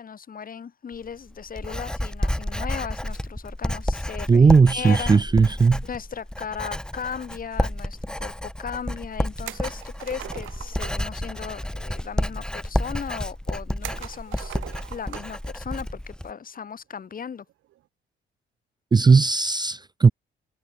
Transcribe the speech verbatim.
nos mueren miles de células y nacen nuevas, nuestros órganos se regeneran, uh, sí, sí, sí, sí. nuestra cara cambia, nuestro cuerpo cambia. Entonces, ¿tú crees que seguimos siendo eh, la misma persona o, o no que somos la misma persona porque pasamos cambiando? Eso es